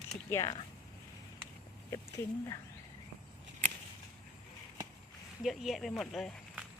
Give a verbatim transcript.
thịt dạเก็บทิ้งนะเยอะแยะไปหมดเลย